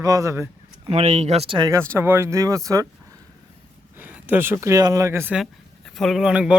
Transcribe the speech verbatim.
পাওয়া যাবে। আমার এই গাছটা এই গাছটা বয়স দুই বছর। তো শুকরিয়া আল্লাহর কাছে, ফলগুলো অনেক বড়।